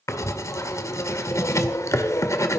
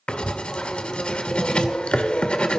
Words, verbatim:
(no speech)